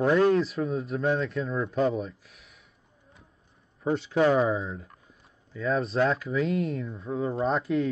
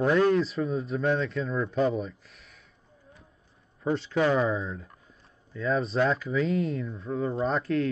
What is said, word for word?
Blaze from the Dominican Republic. First card, we have Zach Veen for the Rockies.